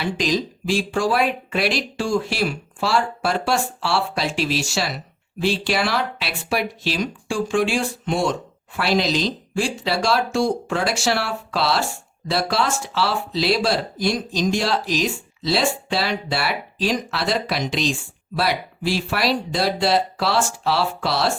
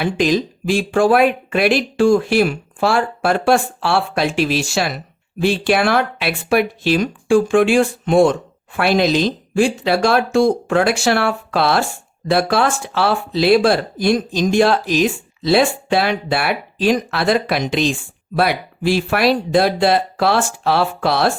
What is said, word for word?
until we provide credit to him for purpose of cultivation. We cannot expect him to produce more. Finally, with regard to production of cars, the cost of labor in India is less than that in other countries. But we find that the cost of cars